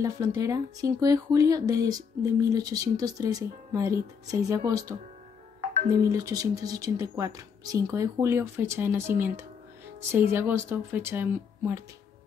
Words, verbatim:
La Frontera, cinco de julio de, de mil ochocientos trece, Madrid, seis de agosto de mil ochocientos ochenta y cuatro, cinco de julio, fecha de nacimiento, seis de agosto, fecha de muerte.